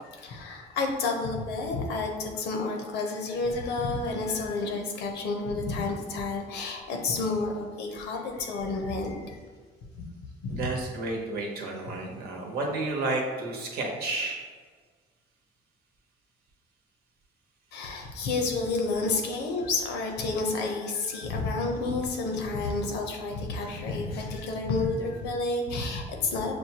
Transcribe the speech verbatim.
I dabble a bit. I took some art classes years ago and I still enjoy sketching from the time to time. It's more of a hobby to unwind. That's a great way to unwind. Uh, what do you like to sketch? Usually landscapes or things I see around me. Sometimes I'll try to capture a particular mood or feeling. It's not